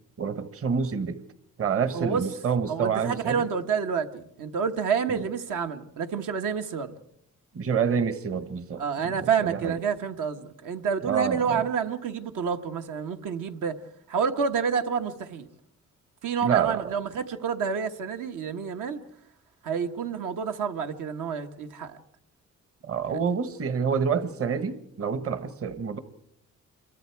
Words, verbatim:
ولا تلتاشر موسم بت على نفس هو المستوى، بص، هو مستوى انت في عالم حاجه حلوه انت السنه. قلتها دلوقتي، انت قلت هيعمل اللي ميسي عمله لكن مش هيبقى زي ميسي برضه. مش هيبقى زي ميسي برضه بالظبط. اه انا فاهمك دي كده، انا حقيقة. كده فهمت قصدك. انت بتقول هيعمل اللي اه هو عامله، اه. يعني ممكن يجيب بطولاته مثلا، ممكن يجيب حوالي الكره الذهبيه، ده يعتبر مستحيل. في نوع من لا انواع لا لو ما خدش الكره الذهبيه السنه دي يمين يامال، هيكون الموضوع ده صعب بعد كده ان هو يت- يتحقق. آه، هو بص يعني هو دلوقتي السنه دي لو انت لاحظت الموضوع